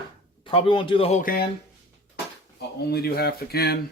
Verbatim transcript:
Probably won't do the whole can. I'll only do half the can.